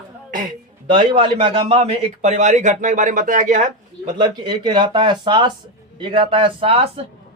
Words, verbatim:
दही वाली महगम्मा में एक पारिवारिक घटना के बारे में बताया गया है। मतलब कि एक रहता है सास, एक रहता है सास